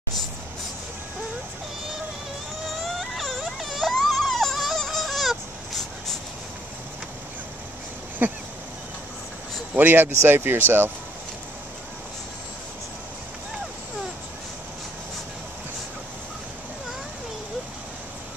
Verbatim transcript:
What do you have to say for yourself?